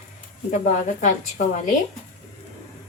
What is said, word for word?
ఇంకా బాగా కాల్చుకోవాలి.